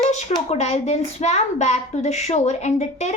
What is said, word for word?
The crocodile then swam back to the shore and the